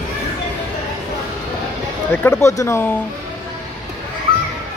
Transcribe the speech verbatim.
ఎక్కడ పోతున్నావు?